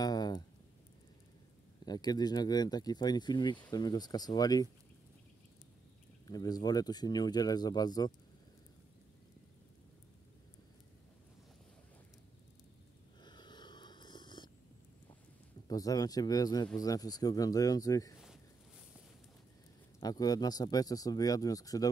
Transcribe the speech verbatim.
Ja kiedyś nagrałem taki fajny filmik, to mi go skasowali. Więc wolę tu się nie udzielać za bardzo. Pozdrawiam Ciebie, rozumiem, pozdrawiam wszystkich oglądających. Akurat na sapeczce sobie jadłem skrzydeł.